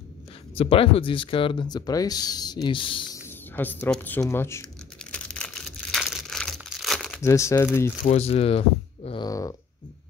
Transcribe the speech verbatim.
The price for this card, the price is has dropped so much. They said it was uh, uh,